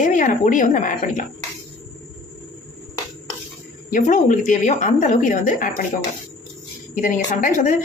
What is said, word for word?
தேவையான பொடியை வந்து நம்ம ஆட் பண்ணிக்கலாம். எவ்வளோ உங்களுக்கு தேவையோ அந்த அளவுக்கு இதை வந்து ஆட் பண்ணிக்கோங்க. இதை நீங்கள் சம்டைம்ஸ் வந்து